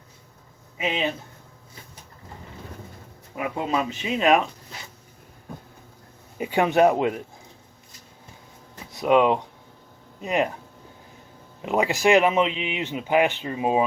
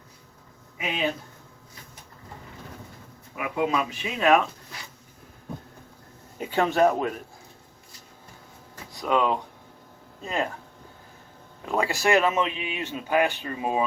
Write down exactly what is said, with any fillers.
And when I pull my machine out, it comes out with it. So, yeah. Like I said, I'm going to be using the pass-through more